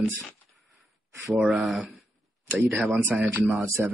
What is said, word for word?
for uh, that you'd have on CyanogenMod seven.